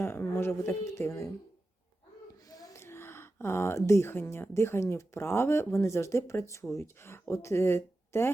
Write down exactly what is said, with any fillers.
може бути ефективною. Дихання. Дихальні вправи, вони завжди працюють. От